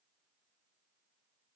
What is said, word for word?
(no speech)